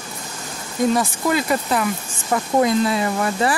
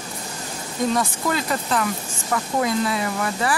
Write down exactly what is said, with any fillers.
И насколько там спокойная вода.